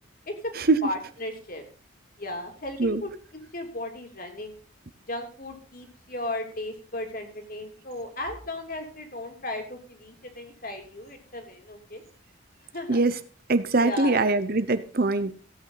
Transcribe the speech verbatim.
It's a partnership. Yeah, healthy True. food keeps your body running. Junk food keeps your taste buds entertained. So as long as they don't try to kill each other inside you, it's a win, okay? Yes, exactly. I Yeah. agree that point.